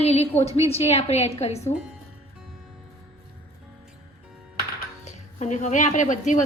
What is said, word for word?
લીલી કોથમીર છે આપણે એડ કરીશું અને હવે આપણે બધી